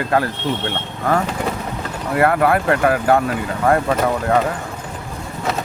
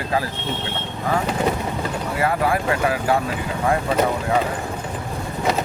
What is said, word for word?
College ஸ்கூலுக்கு போயிடலாம். ஆ அங்கே யார் ராயப்பேட்டை டான்னு நினைக்கிறேன். ராயப்பேட்டாவோட யார்